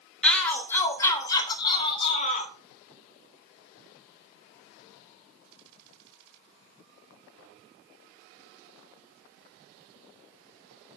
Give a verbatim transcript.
Ow, ow, ow, ow, ow, ow.